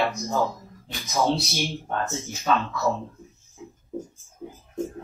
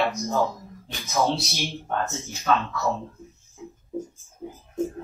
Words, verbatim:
之后，你重新把自己放空。